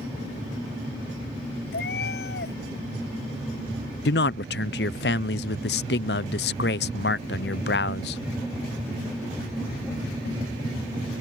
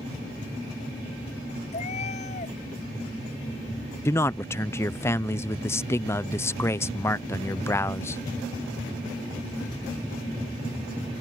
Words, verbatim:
Do not return to your families with the stigma of disgrace marked on your brows.